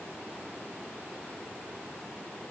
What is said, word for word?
(no speech)